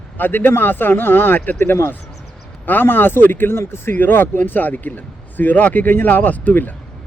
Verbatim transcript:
അതിൻ്റെ മാസമാണ് ആ ആറ്റത്തിൻ്റെ മാസം. ആ മാസം ഒരിക്കലും നമുക്ക് സീറോ ആക്കുവാൻ സാധിക്കില്ല. സീറോ ആക്കി കഴിഞ്ഞാൽ ആ വസ്തുവില്ല.